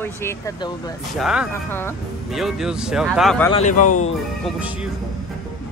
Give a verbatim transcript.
Jeta, Douglas. Já? Aham. Meu Deus do céu. Tá, vai lá levar o combustível.